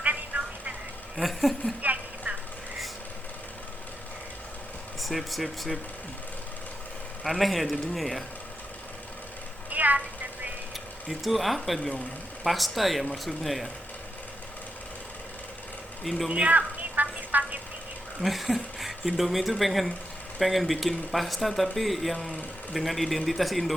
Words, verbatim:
Ganito kita. Yang gitu. Sip, sip, sip. Aneh ya jadinya ya? Iya, aneh tapi. Itu apa dong? Pasta ya maksudnya ya? Indomie. Iya, mie tapi spaghetti gitu. Indomie itu pengen pengen bikin pasta tapi yang dengan identitas Indomie.